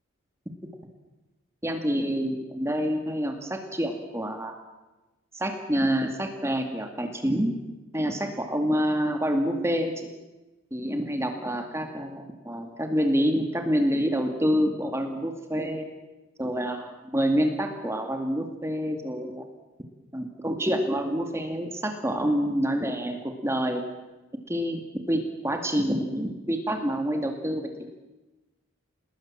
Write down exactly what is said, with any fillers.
Em thì gần đây hay đọc sách truyện của sách ờ, sách về kiểu tài chính hay là sách của ông uh, Warren Buffett ấy chị. Thì em hay đọc ờ, các ờ, ờ, các nguyên lý các nguyên lý đầu tư của Warren Buffett, rồi uh, mười nguyên tắc của Warren Buffett, rồi ờ, câu chuyện của Warren Buffett, sách của ông nói về cuộc đời, cái quy quá trình quy tắc mà ông ấy đầu tư vậy chị.